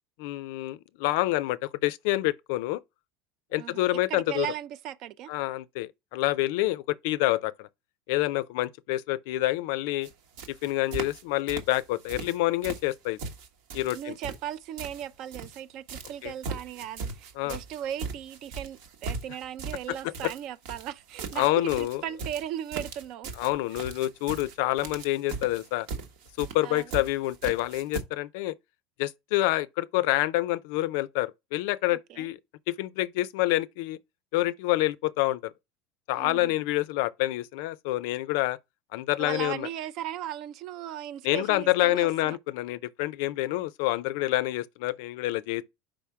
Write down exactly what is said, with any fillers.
హ్మ్. లాంగ్ అన్నమాట. ఒక డెస్టినీ అని పెట్టుకోను. ఎంత ఆహా! దూరమైతే అంత దూరం. ఎక్కడికెళ్ళాలనిపిస్తే అక్కడికా? ఆ! అంతే. అలా వెళ్ళి ఒక టీ తాగుతా అక్కడ. ఏదన్నా ఒక మంచి ప్లేస్‌లో టీ తాగి మళ్ళీ టిఫిన్ గాని చేసేసి మళ్ళీ బ్యాక్ అవుతా. ఎర్లీ మార్నింగే చేస్తా ఇది. ఈ నువ్వు రొటీన్. చెప్పాల్సింది ఏం చెప్పాలి తెలుసా? ఇట్లా ఓకే. ట్రిప్పులకెళ్తా అని గాదు. ఆ! జస్ట్ పోయి టీ, టిఫిన్ ఆహ్, తినడానికి వెళ్ళొస్తా అని చెప్పాలా? దానికి అవును. ట్రిప్ అని పేరెందుకు పెడుతున్నావు? అవును. నువ్వు నువ్వు చూడు చాలామంది ఏం చేస్తారో తెలుసా? సూపర్ ఆ! బైక్స్ అవి ఇవి ఉంటాయి. వాళ్ళేం చేస్తారంటే జస్ట్ ఆహ్, ఎక్కడికో ర్యాండమ్‌గా అంత దూరం వెళ్తారు. వెళ్లి అక్కడ ఓకే. టి టిఫిన్ బ్రేక్ చేసి మళ్ళీ వెనక్కి ఎవరింటికి వాళ్ళు వెళ్ళిపోతా ఉంటారు. చాలా హుహు. నేను వీడియోస్‌లో అట్లనే చూసిన. సో, నేను కూడా అందరిలాగానే ఉన్నా. వాళ్ళవన్నీ చేశారని వాళ్ళ నుంచి నువ్వు నేను కూడా ఇన్‌స్పిరేషన్ తీసుకొని అందరిలాగానే ఉన్నా చేస్తున్నావు. అనుకున్నా. నేను డిఫరెంట్‌గా ఏం లేను. సో, అందరూ కూడా ఇలానే చేస్తున్నారు. నేను కూడా ఇలా చే